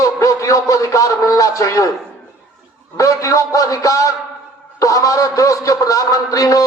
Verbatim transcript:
बेटियों को अधिकार मिलना चाहिए। बेटियों को अधिकार तो हमारे देश के प्रधानमंत्री ने